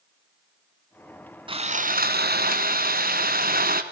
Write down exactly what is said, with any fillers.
(no speech)